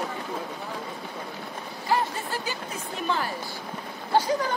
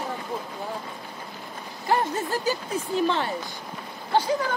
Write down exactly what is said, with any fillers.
Каждый забег ты снимаешь. Пошли на